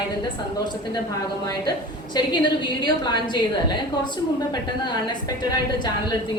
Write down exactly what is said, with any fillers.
ഇതിന്റെ സന്തോഷത്തിന്റെ ഭാഗമായിട്ട് ശരിക്കും ഇതൊരു വീഡിയോ പ്ലാൻ ചെയ്തതല്ല. ഞാൻ കുറച്ച് മുമ്പേ പെട്ടെന്ന് അൺഎക്സ്പെക്റ്റഡ് ആയിട്ട് ചാനൽ എടുത്ത്